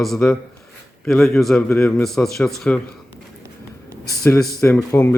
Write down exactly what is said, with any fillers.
Belə gözəl bir evimiz satışa çıxır. İstili sistemi kombi